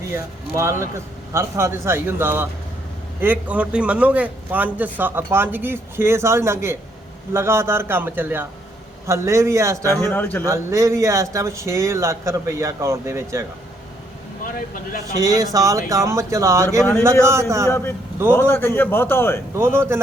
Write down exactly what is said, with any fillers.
ਆ ਮਾਲਕ ਹਰ ਥਾਂ ਤੇ ਸਹਾਈ ਹੁੰਦਾ ਵਾ। ਇੱਕ ਹੁਣ ਤੁਸੀਂ ਮੰਨੋਗੇ ਪੰਜ ਪੰਜ ਕੀ ਛੇ ਸਾਲ ਲੰਘੇ ਲਗਾਤਾਰ ਕੰਮ ਚੱਲਿਆ, ਹੱਲੇ ਵੀ ਇਸ ਟਾਈਮ ਹੱਲੇ ਵੀ ਇਸ ਟਾਈਮ ਛੇ ਲੱਖ ਰੁਪਈਆ ਅਕਾਊਂਟ ਦੇ ਵਿੱਚ ਹੈਗਾ। ਛੇ ਸਾਲ ਕੰਮ ਚਲਾ ਕੇ ਲਗਾਤਾਰ ਦੋ ਦੋ ਕਹੀਏ ਬਹੁਤਾ ਹੋਏ ਦੋ ਦੋ ਤਿੰਨ